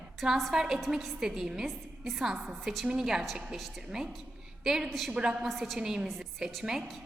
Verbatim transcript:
transfer etmek istediğimiz lisansın seçimini gerçekleştirmek, devre dışı bırakma seçeneğimizi seçmek,